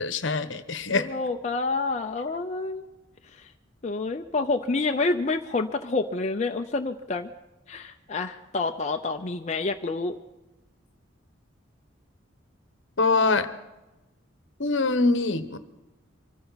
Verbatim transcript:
ใช่ ตลกอ่ะเอ้ยเอ้ยปหกนี่ยังไม่ไม่พ้นประถมเลยนะเนี่ยโอ้สนุกจังอ่ะต่อต่อต่อมีอีกไหมอยากรู้ก็อืมมีอีก